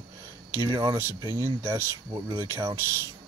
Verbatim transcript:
give your honest opinion. That's what really counts.